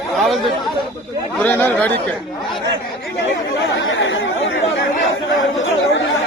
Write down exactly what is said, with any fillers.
ஆவது துறையினர் வேடிக்கை.